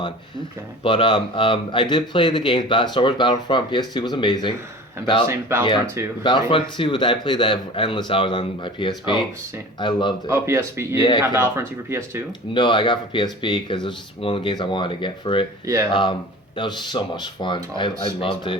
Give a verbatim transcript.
on. Okay. But um, um, I did play the games. Star Wars Battlefront P S two was amazing. And Bal- same Battlefront yeah, two. Battlefront right? two, I played that endless hours on my P S P. Oh, same. I loved it. Oh, P S P. You yeah, didn't have Battlefront two for P S two? No, I got for P S P because it was just one of the games I wanted to get for it. Yeah. Um, that was so much fun. Oh, I I loved it.